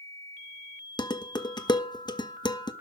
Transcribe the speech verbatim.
(no speech)